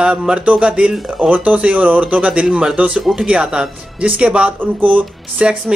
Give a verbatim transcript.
मर्दों का दिल औरतों से और औरतों का दिल मर्दों से उठ गया था, जिसके बाद उनको सेक्स में